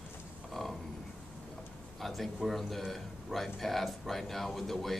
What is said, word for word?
Um, I think we're on the right path right now with the way